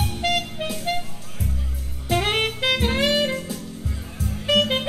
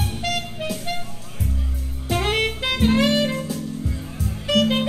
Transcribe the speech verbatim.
(no speech)